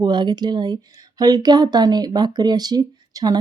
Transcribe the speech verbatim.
गोळा घेतलेला आहे. हलक्या हाताने भाकरी अशी छान